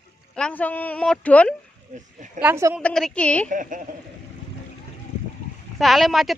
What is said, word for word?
langsung modon, langsung teng mriki. Soalnya macet